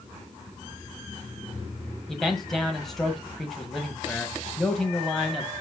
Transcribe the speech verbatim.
He bent down and stroked the creature's living fur, noting the line of